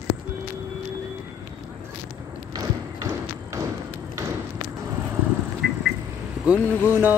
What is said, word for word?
गुनगुना